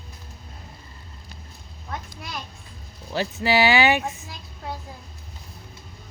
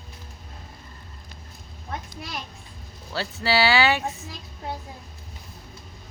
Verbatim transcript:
What's next? What's next? What's next present?